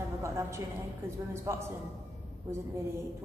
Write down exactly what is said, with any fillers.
Never got the opportunity because women's boxing wasn't really